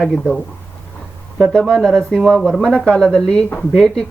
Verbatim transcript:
ಆಗಿದ್ದವು. ಪ್ರಥಮ ನರಸಿಂಹ ವರ್ಮನ ಕಾಲದಲ್ಲಿ ಭೇಟಿ